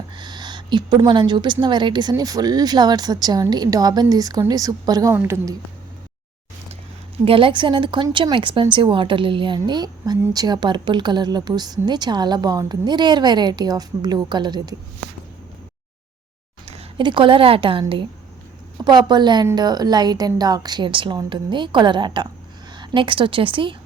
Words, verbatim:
ఇప్పుడు మనం చూపిస్తున్న వెరైటీస్ అన్నీ ఫుల్ ఫ్లవర్స్ వచ్చాయండి. డాబెన్ తీసుకోండి, సూపర్గా ఉంటుంది. గెలాక్సీ అనేది కొంచెం ఎక్స్పెన్సివ్ వాటర్ లిల్లీ అండి. మంచిగా పర్పుల్ కలర్లో పూస్తుంది, చాలా బాగుంటుంది. Rare variety of blue colour ఇది. ఇది కొలరాటా అండి, purple and light and dark షేడ్స్లో ఉంటుంది కొలరాటా. నెక్స్ట్ వచ్చేసి